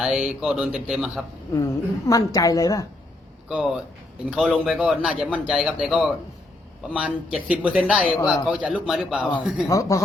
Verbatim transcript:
ไอ้ก็โดนเต็มๆครับอืมมั่นใจเลยป่ะก็เห็นเขาลงไปก็น่าจะมั่นใจครับแต่ก็ประมาณ เจ็ดสิบเปอร์เซ็นต์ ได้ว่าเขาจะลุกมาหรือเปล่า